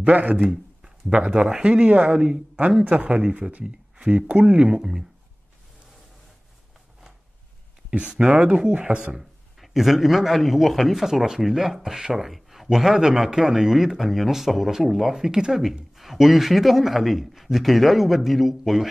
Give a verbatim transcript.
بعدي بعد رحيلي يا علي أنت خليفتي في كل مؤمن. إسناده حسن. إذا الإمام علي هو خليفة رسول الله الشرعي، وهذا ما كان يريد أن ينصه رسول الله في كتابه ويشهدهم عليه لكي لا يبدلوا ويحرموا